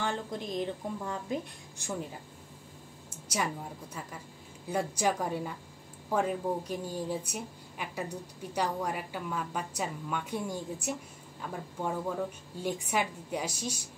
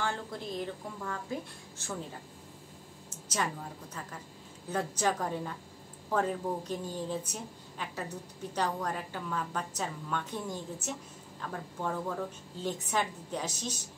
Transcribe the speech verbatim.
ভালো করে এরকম ভাবে শুনে রাখ। জানোয়ার কোথাকার, লজ্জা করে না, পরের বউকে নিয়ে গেছে, একটা দুধ পিতা হওয়ার একটা মা বাচ্চার মাকে নিয়ে গেছে, আবার বড় বড় লেকচার দিতে আসিস।